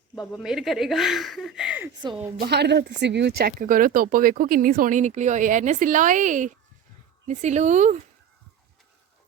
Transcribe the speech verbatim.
ਬਾਬਾ ਮਿਹਰ ਕਰੇਗਾ। ਸੋ ਬਾਹਰ ਦਾ ਤੁਸੀਂ ਵਿਊ ਚੈੱਕ ਕਰੋ, ਧੁੱਪ ਵੇਖੋ ਕਿੰਨੀ ਸੋਹਣੀ ਨਿਕਲੀ ਹੋਈ ਹੈ। ਨਸਿਲਾ ਓਏ ਨਸਿਲੂ